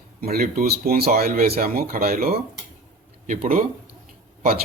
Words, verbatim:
మళ్ళీ two spoons oil వేసాము కడాయిలో. ఇప్పుడు